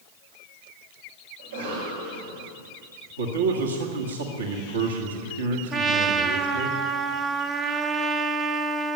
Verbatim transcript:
But there was a certain something in Pershing's appearance and manner